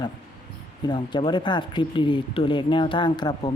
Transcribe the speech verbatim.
ครับพี่น้องจะไม่ได้พลาดคลิปดีๆตัวเลขแนวทางครับผม